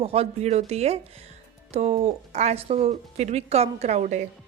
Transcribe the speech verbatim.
बहुत भीड़ होती है, तो आज तो फिर भी कम क्राउड है।